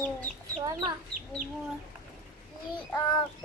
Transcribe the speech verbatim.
Zwei mal.